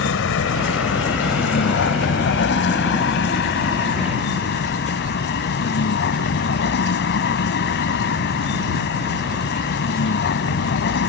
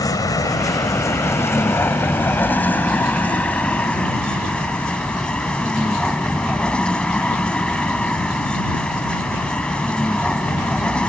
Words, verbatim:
Mhm. Mhm. Mhm.